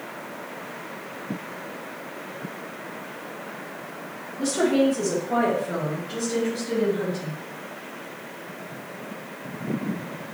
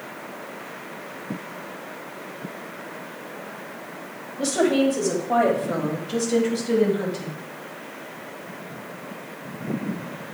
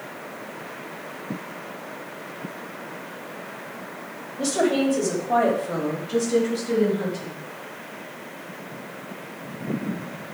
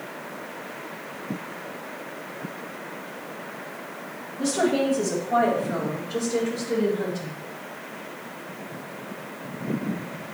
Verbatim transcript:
Mister Haynes is a quiet fellow, just interested in hunting.